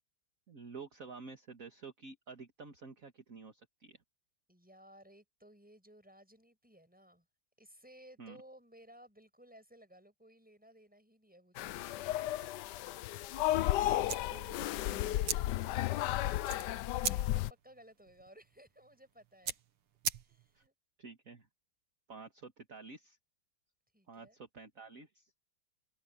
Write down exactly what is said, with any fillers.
लोकसभा में सदस्यों की अधिकतम संख्या कितनी हो सकती है? यार एक तो ये जो राजनीति है ना, इससे तो हम्म। मेरा बिल्कुल ऐसे लगा लो कोई लेना देना ही नहीं है मुझे। पक्का गलत होएगा और मुझे पता है। ठीक है। पाँच सौ तैतालीस, ठीक है। पाँच सौ पैंतालीस,